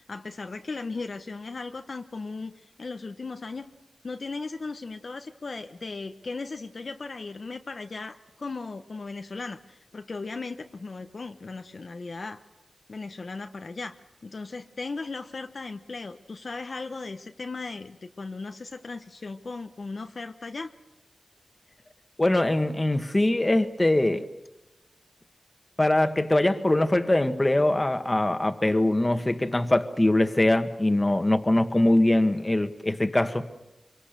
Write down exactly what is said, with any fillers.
a pesar de que la migración es algo tan común en los últimos años, no tienen ese conocimiento básico de, de qué necesito yo para irme para allá como, como venezolana, porque obviamente pues me voy con la nacionalidad venezolana para allá. Entonces tengas la oferta de empleo. ¿Tú sabes algo de ese tema de, de cuando uno hace esa transición con, con una oferta allá? Bueno, en, en sí, este, para que te vayas por una oferta de empleo a, a, a Perú, no sé qué tan factible sea y no, no conozco muy bien el, ese caso.